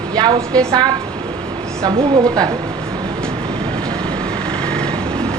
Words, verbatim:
या उसके साथ समूह होता है।